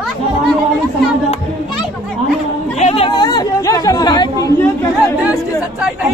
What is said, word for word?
ये देश की सच्चाई नहीं।